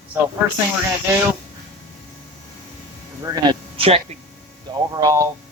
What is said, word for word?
So first thing we're going to do is we're going to check the, the overall